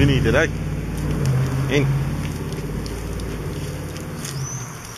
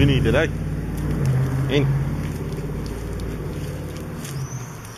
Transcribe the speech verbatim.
We need it, eh? In.